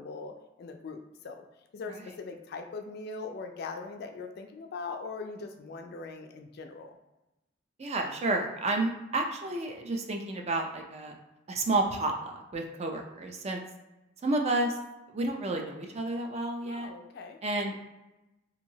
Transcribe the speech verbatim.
in the group. So is there a right. specific type of meal or gathering that you're thinking about, or are you just wondering in general? Yeah, sure. I'm actually just thinking about like a, a small potluck with coworkers since some of us we don't really know each other that well yet. Oh, okay. And